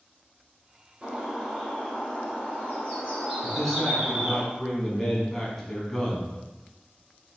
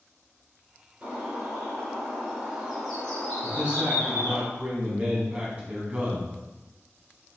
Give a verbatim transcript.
This act did not bring the men back to their gun.